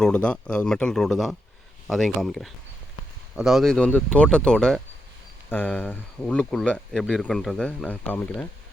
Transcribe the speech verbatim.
Road தான், அதாவது metal road தான், அதையும் காமிக்கிறேன். அதாவது இது வந்து தோட்டத்தோட உள்ளுக்குள்ளே எப்படி இருக்குன்றதை நான் காமிக்கிறேன்.